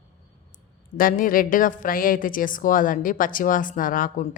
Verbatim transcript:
దాన్ని రెడ్గా ఫ్రై అయితే చేసుకోవాలండి, పచ్చివాసన రాకుండా.